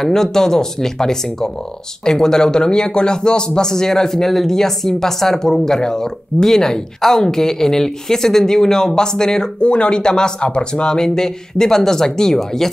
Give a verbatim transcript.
No todos les parecen cómodos. En cuanto a la autonomía, con los dos vas a llegar al final del día sin pasar por un cargador. Bien ahí. Aunque en el G setenta y uno vas a tener una horita más aproximadamente de pantalla activa. Y